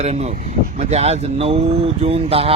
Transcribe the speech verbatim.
मित्रांनो, म्हणजे आज नऊ जून दहा